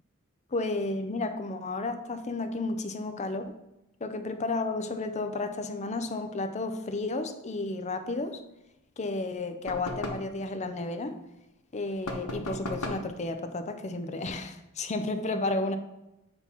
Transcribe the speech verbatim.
Pues mira, como ahora está haciendo aquí muchísimo calor, lo que he preparado sobre todo para esta semana son platos fríos y rápidos que, que aguanten varios días en la nevera. Eh, y por supuesto una tortilla de patatas que siempre, siempre preparo una.